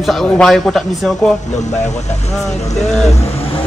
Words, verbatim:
Tak bayar kotak bisnes aku. Nombor kotak bisnes.